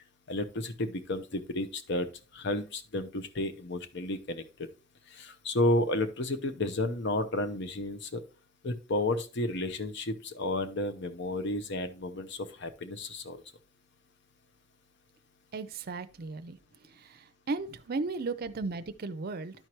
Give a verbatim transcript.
Electricity becomes the bridge that helps them to stay emotionally connected. So electricity doesn't not run machines. It powers the relationships and uh, memories and moments of happiness also. Exactly, Ali. And when we look at the medical world,